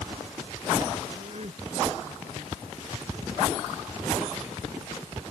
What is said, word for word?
(no speech)